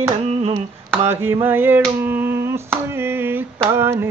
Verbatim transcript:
മഹിമയേഴും സുൽത്താന്